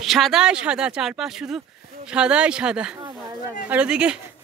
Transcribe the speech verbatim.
সাদাই সাদা, চারপাশ শুধু সাদাই সাদা। আর ওদিকে